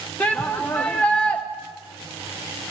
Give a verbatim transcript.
(no speech)